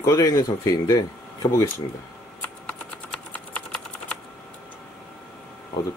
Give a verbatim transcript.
꺼져 있는 상태인데 켜보겠습니다. 어둡